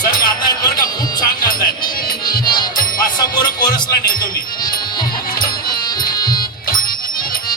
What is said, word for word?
Sir गातायत बरं का, खूप छान गातायत. पाच सहा पोरं कोरसला नेतो मी.